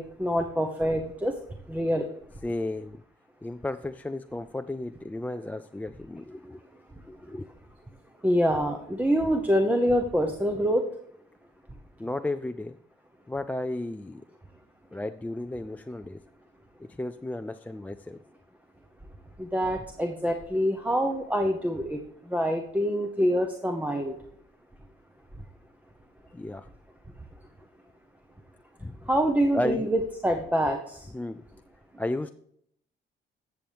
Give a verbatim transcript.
not perfect, just real. Same. Imperfection is comforting, it reminds us we are human. Yeah. Do you journal your personal growth? Not every day, but I write during the emotional days. It helps me understand myself. That's exactly how I do it. Writing clears the mind. Yeah. How do you deal I with setbacks? hmm, I used